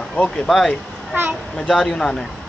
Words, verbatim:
Okay bye bye, मैं जा रही हूँ नहाने।